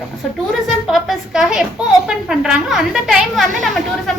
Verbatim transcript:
so tourism பர்பஸ்க்காக எப்போ open பண்ணுறாங்களோ அந்த டைம் வந்து நம்ம டூரிசம்